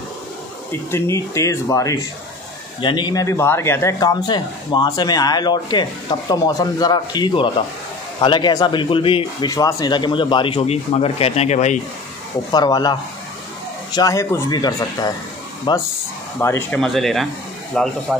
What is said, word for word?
इतनी तेज़ बारिश, यानी कि मैं अभी बाहर गया था एक काम से, वहाँ से मैं आया लौट के, तब तो मौसम ज़रा ठीक हो रहा था। हालांकि ऐसा बिल्कुल भी विश्वास नहीं था कि मुझे बारिश होगी, मगर कहते हैं कि भाई ऊपर वाला चाहे कुछ भी कर सकता है। बस बारिश के मज़े ले रहे हैं फ़िलहाल तो सारे।